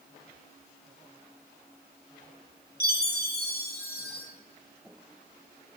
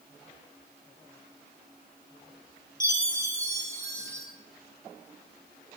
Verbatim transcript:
(no speech)